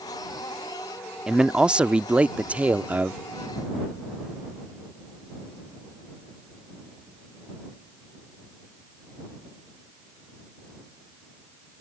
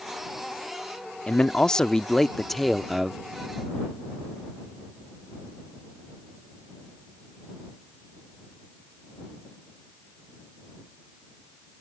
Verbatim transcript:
And then also relate the tale of